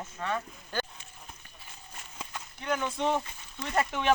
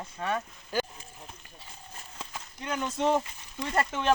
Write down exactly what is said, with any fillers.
হ্যাঁ কি রে নসু তুই থাকতে